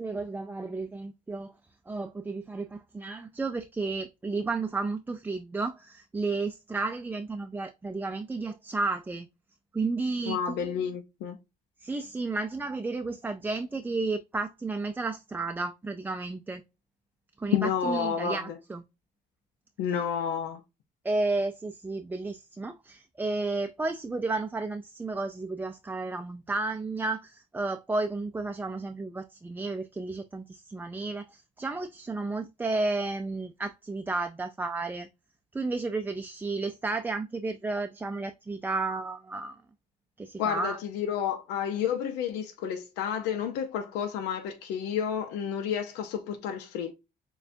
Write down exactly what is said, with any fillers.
le cose da fare, per esempio uh, potevi fare pattinaggio, perché lì quando fa molto freddo le strade diventano pia- praticamente ghiacciate, quindi No, tu bellissimo. sì, sì, immagina vedere questa gente che pattina in mezzo alla strada, praticamente, con i pattini No, da vabbè. ghiaccio. No. Eh, sì, sì, bellissimo. E poi si potevano fare tantissime cose, si poteva scalare la montagna, eh, poi comunque facevamo sempre i pupazzi di neve perché lì c'è tantissima neve. Diciamo che ci sono molte mh, attività da fare. Tu invece preferisci l'estate anche per, eh, diciamo, le attività che si Guarda, fa? ti dirò, ah, io preferisco l'estate non per qualcosa, ma perché io non riesco a sopportare il freddo.